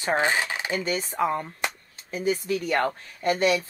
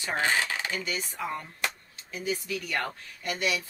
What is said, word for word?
her in this um in this video. And then